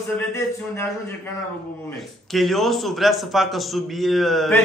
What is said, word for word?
Să vedeți unde ajunge canalul Bubumex. Cheliosul vrea să facă subi...